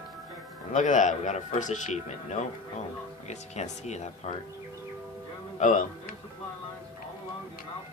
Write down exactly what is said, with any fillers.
And look at that, we got our first achievement. No? Oh, I guess you can't see that part. Oh well.